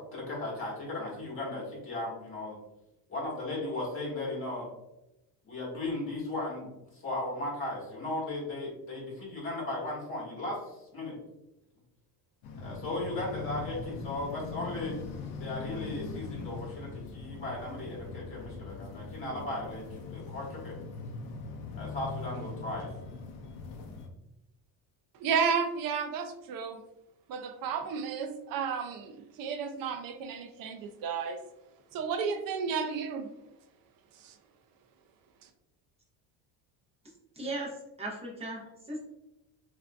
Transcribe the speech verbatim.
Uganda, you know, one of the ladies was saying that, you know, we are doing this one for our martyrs. You know, they, they, they defeat Uganda by one point in last minute. Uh, so Ugandans are getting, so but only they are really seizing the opportunity by them. In Alabama, South Sudan will try. Yeah, yeah, that's true. But the problem is, um, Kid is not making any changes, guys. So what do you think, Yabiru? Yes, Africa.